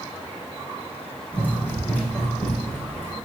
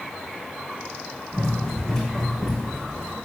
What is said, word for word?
(no speech)